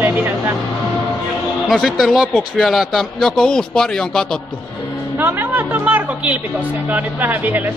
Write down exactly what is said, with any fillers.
No sitten lopuksi vielä, että joko uusi pari on katsottu? No me ollaan tuon Marko Kilpikosken kanssa nyt vähän vihelle.